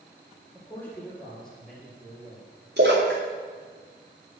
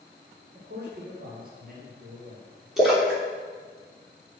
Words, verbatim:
Of course, in the past, many poor